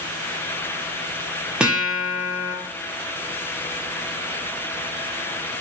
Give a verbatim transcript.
(no speech)